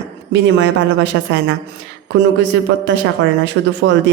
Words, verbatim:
বিনিময়ে ভালোবাসা চায় না, কোনো কিছুর প্রত্যাশা করে না, শুধু ফল দিয়ে